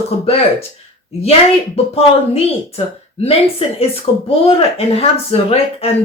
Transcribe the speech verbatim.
gebeurd. Jij bepaalt niet. Mensen is geboren en hebben ze recht en